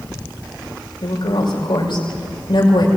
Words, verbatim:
They were girls, of course. No bueno.